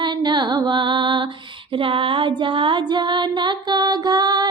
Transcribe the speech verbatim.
नवा राजा जनक घाट